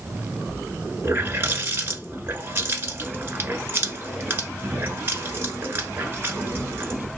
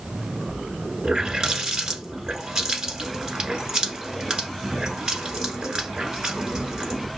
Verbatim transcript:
(no speech)